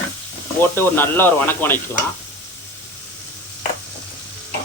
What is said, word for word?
போட்டு ஒரு நல்ல ஒரு வணக்கம் வணக்கலாம்.